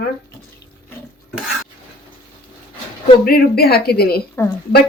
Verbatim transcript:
ಕೊಬ್ಬರಿ ರುಬ್ಬಿ ಹಾಕಿದೀನಿ ಬಟ್